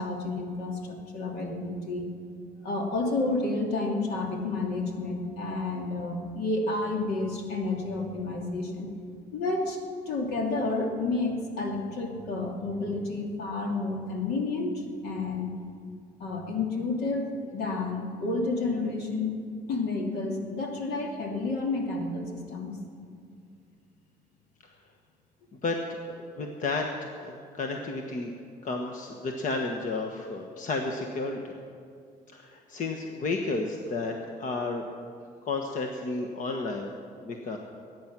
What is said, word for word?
charging infrastructure availability, uh, also real-time traffic management and uh, A I-based energy optimization, which together makes electric uh, mobility far more convenient and uh, intuitive than older generation vehicles that relied heavily on mechanical systems. But with that uh, connectivity comes the challenge of uh, cybersecurity. Since vehicles that are constantly online become